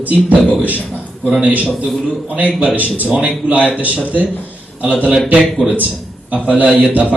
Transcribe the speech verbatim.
চিন্তা গবেষণা, কোরআনে এই শব্দগুলো অনেকবার এসেছে, অনেকগুলো আয়াতের সাথে আল্লাহ তাআলা ট্যাগ করেছেন। আফালা